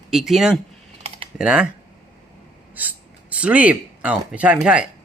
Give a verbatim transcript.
อีกทีนึงเดี๋ยวนะ sleep เอ้าไม่ใช่ไม่ใช่